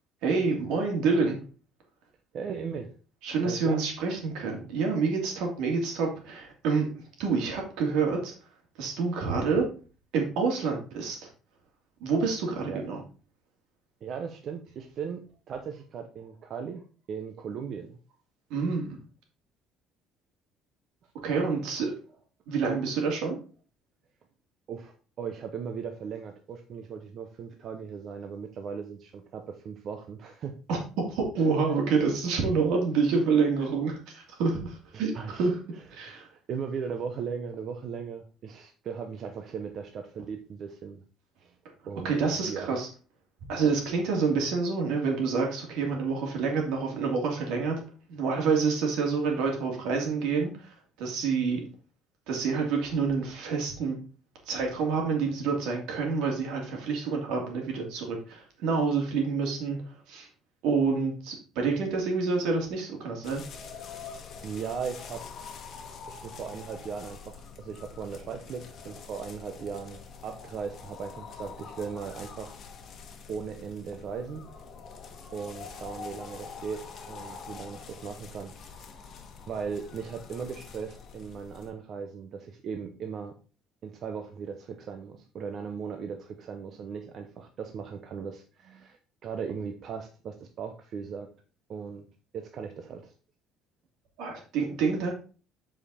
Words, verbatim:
Hey, moin Dylan. Hey, Emil, Schön, dass alles wir uns klar? sprechen können. Ja, mir geht's top, mir geht's top. Ähm, du, ich habe gehört, dass du gerade im Ausland bist. Wo bist du gerade Ja, genau? ja, das stimmt. Ich bin tatsächlich gerade in Cali in Kolumbien. Mm, okay, und äh, wie lange bist du da schon? Uff, oh, ich habe immer wieder verlängert. Ursprünglich wollte ich nur fünf Tage hier sein, aber mittlerweile sind es schon knappe fünf Wochen. Oh, oha, okay, das ist schon eine ordentliche Verlängerung. Ja, ich, immer wieder eine Woche länger, eine Woche länger. Ich habe mich einfach hier mit der Stadt verliebt ein bisschen. Okay, Und das ist ja, krass. Also das klingt ja so ein bisschen so, ne? Wenn du sagst, okay, mal eine Woche verlängert, noch auf eine Woche verlängert. Normalerweise ist das ja so, wenn Leute auf Reisen gehen, dass sie, dass sie halt wirklich nur einen festen Zeitraum haben, in dem sie dort sein können, weil sie halt Verpflichtungen haben, ne? Wieder zurück nach Hause fliegen müssen. Und bei dir klingt das irgendwie so, als wäre das nicht so, kann das sein? ja, ich habe ich bin vor eineinhalb Jahren einfach, also ich habe vorhin in der Schweiz gelebt, bin vor eineinhalb Jahren abgereist und habe einfach gesagt, ich will mal einfach ohne Ende reisen und schauen, wie lange das geht und wie lange ich das machen kann. Weil mich hat immer gestresst in meinen anderen Reisen, dass ich eben immer in zwei Wochen wieder zurück sein muss oder in einem Monat wieder zurück sein muss und nicht einfach das machen kann, was gerade irgendwie passt, was das Bauchgefühl sagt. Und jetzt kann ich das halt. Ah, Ding, Ding,